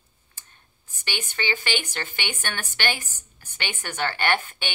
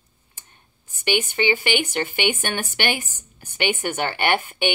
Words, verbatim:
Space for your face, or face in the space. Spaces are F A